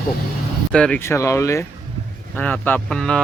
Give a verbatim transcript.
तर रिक्षा लावले आणि आता आपण